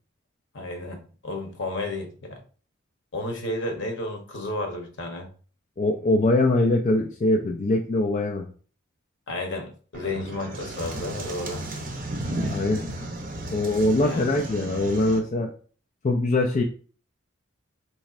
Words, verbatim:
Aynen. O komediydi ya. Onun şeyde neydi, onun kızı vardı bir tane. O Obayana ile kar- şey yapıyor. Dilek'le Obayana. Aynen. Zenci maktası vardı. Doğru. Yani o, onlar fenaydı ya. Onlar mesela çok güzel şey.